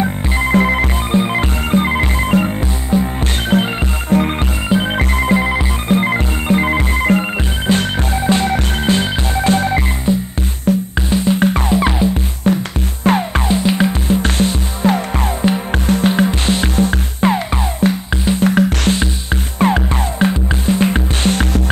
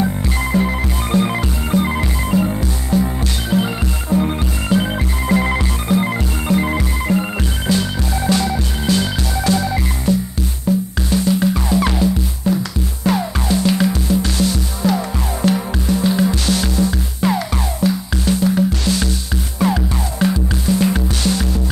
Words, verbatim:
(no speech)